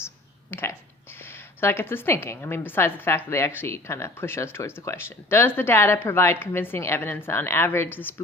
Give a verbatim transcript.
Okay, so that gets us thinking. I mean, besides the fact that they actually kind of push us towards the question. Does the data provide convincing evidence that on average the spook